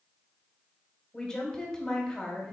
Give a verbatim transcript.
We jumped into my car.